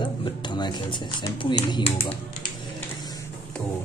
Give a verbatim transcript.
But हमारे ख्याल से शैम्पू ये नहीं होगा। तो